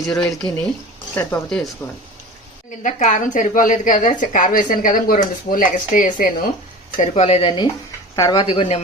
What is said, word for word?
ఈ రొయ్యలకి సరిపోతే వేసుకోవాలి. ఇందాక కారం సరిపోలేదు కదా, కారం వేసాను కదా, ఇంకో రెండు స్పూన్లు ఎక్స్ట్రా వేసాను సరిపోలేదని. తర్వాత ఇగో